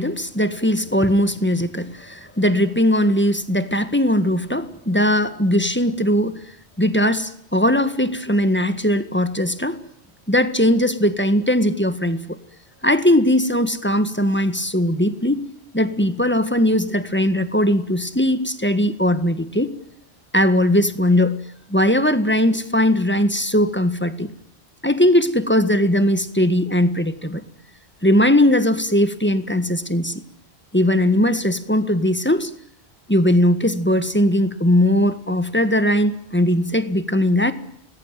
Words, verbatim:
rhythms that feels almost musical. The dripping on leaves, the tapping on rooftop, the gushing through guitars, all of it from a natural orchestra that changes with the intensity of rainfall. I think these sounds calms the mind so deeply that people often use that rain recording to sleep, study, or meditate. I've always wondered why our brains find rain so comforting. I think it's because the rhythm is steady and predictable, reminding us of safety and consistency. Even animals respond to these sounds. You will notice birds singing more after the rain and insect becoming active